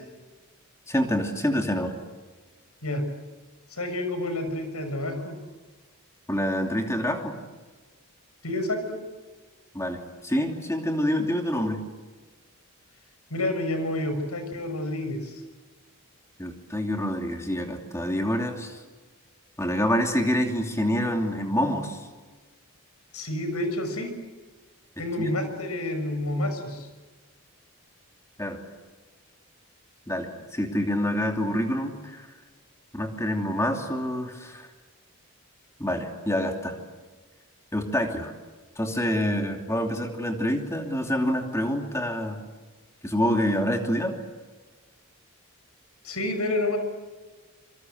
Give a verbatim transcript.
Siéntese, siéntese, senador. Ya. ¿Sabes que vengo por la entrevista de trabajo? ¿Por la entrevista de trabajo? Sí, exacto. Vale. Sí, sí entiendo. Dime, dime tu nombre. Mira, me llamo Eustaquio Rodríguez. Eustaquio Rodríguez, sí, acá está. diez horas. Vale, acá parece que eres ingeniero en, en momos. Sí, de hecho sí. Tengo mi máster en momazos. Claro. Dale, sí, estoy viendo acá tu currículum. Máster en momazos. Vale, ya acá está. Eustaquio. Entonces, vamos a empezar con la entrevista. Te voy a hacer algunas preguntas que supongo que habrás estudiado. Sí, dale nomás.